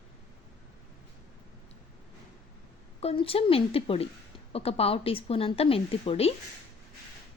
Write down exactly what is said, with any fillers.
కొంచెం మెంతి పొడి, ఒక పావు టీ స్పూన్ అంత మెంతి పొడి,